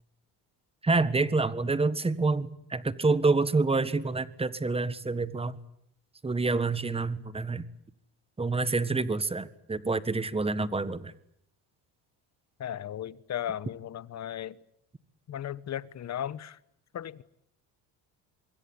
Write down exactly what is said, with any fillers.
হ্যাঁ, দেখলাম ওদের হচ্ছে কোন একটা চোদ্দ বছর বয়সী কোন একটা ছেলে আসছে দেখলাম, সূর্যবংশী নাম মনে হয়। তো মানে সেঞ্চুরি করছে, যে পঁয়ত্রিশ বলে না কয় বলে। হ্যাঁ, ওইটা আমি মনে হয়, মানে প্লেয়ারটির নাম সঠিক